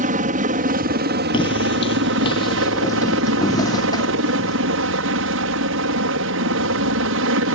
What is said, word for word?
(no speech)